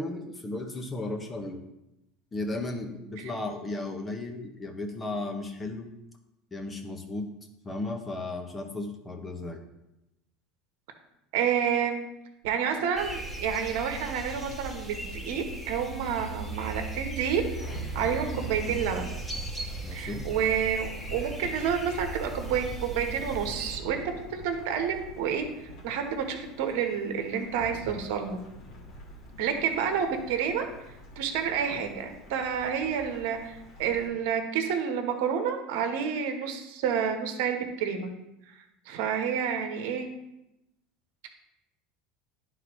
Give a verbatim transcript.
في الوايت صوص ما بعرفش اعمله. يعني دايما بيطلع يا قليل يا بيطلع مش حلو يا مش مظبوط، فاهمة؟ فمش عارف اظبط الحوار ده ازاي. آه يعني مثلا، يعني لو احنا هنعمله مثلا بالدقيق، هما معلقتين دقيق عليهم كوبايتين لبن. ماشي. و... وممكن نزود مثلا تبقى كوباية كوبايتين ونص، وانت بتفضل تقلب وايه لحد ما تشوف التقل ال- اللي انت عايز توصله. لكن بقى لو بالكريمة انت مش هتعمل اي حاجة. انت هي ال... الكيس المكرونة عليه نص نص علبة كريمة. فهي يعني ايه،